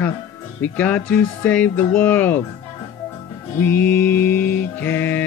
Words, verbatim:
We got to save the world. We can.